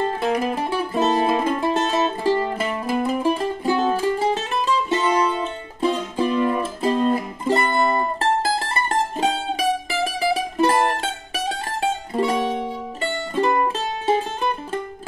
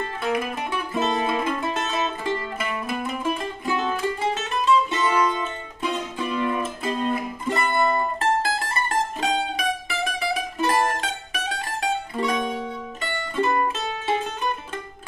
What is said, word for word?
(no speech)